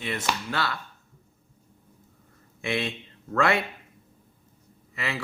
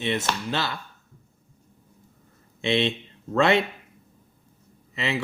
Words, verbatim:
is not a right angle